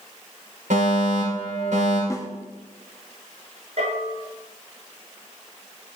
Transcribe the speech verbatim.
(no speech)